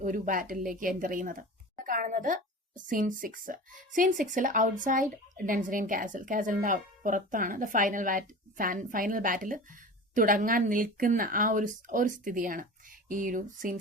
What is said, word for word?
ഒരു ബാറ്റിലേക്ക് എൻ്റർ ചെയ്യുന്നത്. കാണുന്നത് സീൻ സിക്സ്. സീൻ സിക്സിൽ ഔട്ട്സൈഡ് ഡെൻസറിയൻ കാസൽ, കാസലിന്റെ പുറത്താണ് ദ ഫൈനൽ ബാറ്റ് ഫൈനൽ ബാറ്റിൽ തുടങ്ങാൻ നിൽക്കുന്ന ആ ഒരു ഒരു സ്ഥിതിയാണ് ഈ ഒരു സീൻ